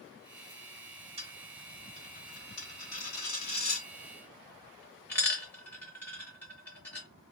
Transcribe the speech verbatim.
(no speech)